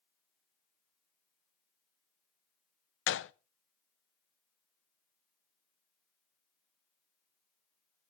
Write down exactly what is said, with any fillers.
(no speech)